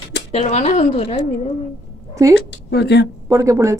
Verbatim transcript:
Te lo van a censurar el video, güey. ¿Sí? ¿Por qué? Porque por el